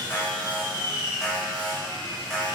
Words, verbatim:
(no speech)